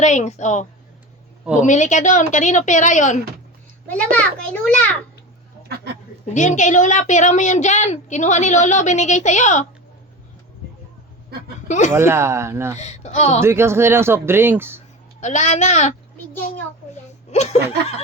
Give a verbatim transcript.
Drinks, oh. oh. Bumili ka doon. Kanino pera yon? Malamang, kay Lola. Hindi yun kay Lola. Pera mo yun dyan. Kinuha ni Lolo, binigay sa'yo. Wala na. Oh. Soft drinks kasi lang soft drinks. Wala na. Bigyan niyo ako yan.